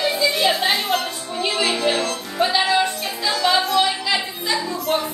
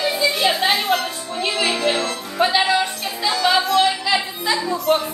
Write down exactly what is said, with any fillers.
По себе за леточку не выберу. По дорожке столбовой катится клубок.